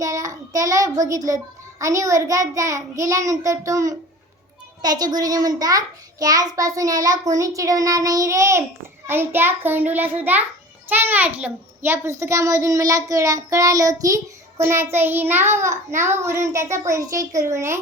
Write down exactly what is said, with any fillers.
त्याला त्याला बघितलं आणि वर्गात जा गेल्यानंतर तो त्याचे गुरुजी म्हणतात की आजपासून याला कोणी चिडवणार नाही रे. आणि त्या खंडूला सुद्धा छान वाटलं. या पुस्तकामधून मला कळा कळालं की कोणाचंही नाव नावावरून त्याचा परिचय करू नये.